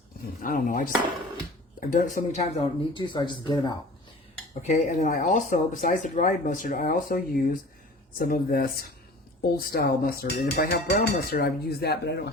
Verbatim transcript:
I don't know. I just, I've done it so many times I don't need to, so I just get them out. Okay, and then I also, besides the dried mustard, I also use some of this old style mustard. And if I have brown mustard, I would use that, but I don't